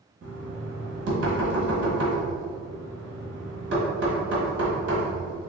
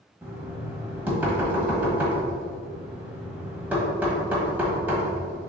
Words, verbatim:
(no speech)